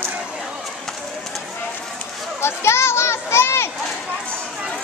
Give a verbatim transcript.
Let's go, Austin!